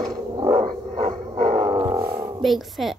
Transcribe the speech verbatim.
Big fat